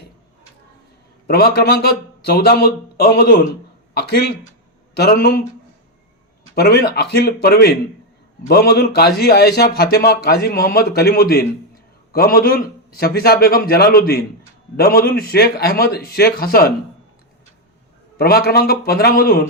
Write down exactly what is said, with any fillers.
प्रभाग क्रमांक चौदा अ मधून अखिल तरन्नुम परवीन अखिल परवीन, ब मधून काजी आयशा फातेमा काजी मोहम्मद कलीमुद्दीन, क मधून शफीसा बेगम जलालुद्दीन, ड मधून शेख अहमद शेख हसन, प्रभाग क्रमांक पंधरा मधून